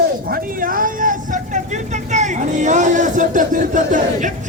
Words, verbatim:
அநியாய சட்ட திருத்தத்தை அநியாய சட்ட திருத்தத்தை